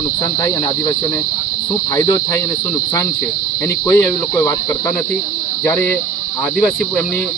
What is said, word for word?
નુકસાન થાય અને આદિવાસીઓને શું ફાયદો થાય અને શું નુકસાન છે એની કોઈ એ લોકો વાત કરતા નથી. જ્યારે આદિવાસી એમની